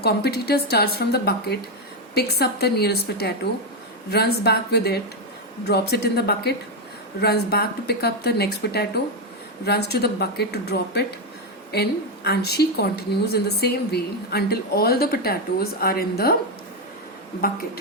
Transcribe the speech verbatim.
Competitor starts from the bucket, picks up the nearest potato, runs back with it, drops it in the bucket, runs back to pick up the next potato, runs to the bucket to drop it in, and she continues in the same way until all the potatoes are in the bucket.